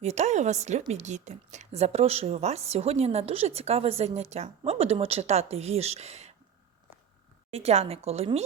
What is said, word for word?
Вітаю вас, любі діти! Запрошую вас сьогодні на дуже цікаве заняття. Ми будемо читати вірш Тетяни Коломієць